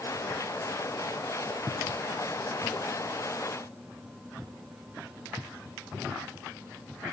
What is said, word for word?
(no speech)